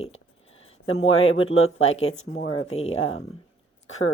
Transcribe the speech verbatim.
the more it would look like it's more of a um, curve.